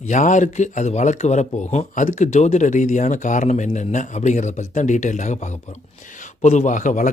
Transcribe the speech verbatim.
யாருக்கு அது வழக்கு வரப்போகும், அதுக்கு ஜோதிட ரீதியான காரணம் என்னென்ன அப்படிங்கிறத பற்றி தான் டீட்டெயில்டாக பார்க்க போகிறோம். பொதுவாக வழக்கு